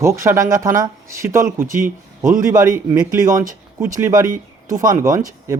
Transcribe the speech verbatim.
ঘোকসাডাঙ্গা থানা, শীতলকুচি, হলদিবাড়ি, মেকলিগঞ্জ, কুচলিবাড়ি, তুফানগঞ্জ